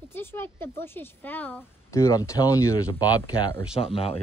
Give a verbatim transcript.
It's just like the bushes fell. Dude, I'm telling you, there's a bobcat or something out here.